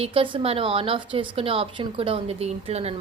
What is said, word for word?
Speakers మనం on off చేసుకునే option కూడా ఉంది దీంట్లో.